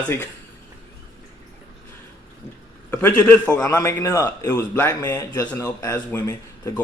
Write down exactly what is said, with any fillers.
Basic. Picture this, folks. I'm not making this up. It was black men dressing up as women to go